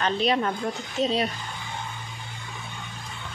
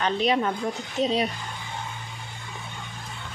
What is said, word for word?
Kalian upload itu ya.